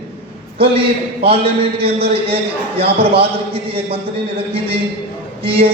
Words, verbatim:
कल ही पार्लियामेंट के अंदर एक यहाँ पर बात रखी थी, एक मंत्री ने रखी थी कि ये